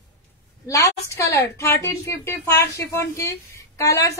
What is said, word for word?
last colour thirteen fifty फार chiffon की colours